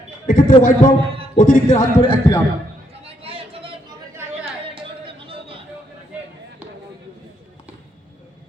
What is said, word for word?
এক্ষেত্রে white ball, অতিরিক্তের হাত ধরে একটি রান।